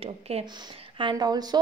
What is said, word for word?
okay. And also